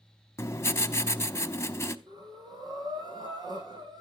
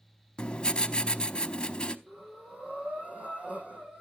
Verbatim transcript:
(no speech)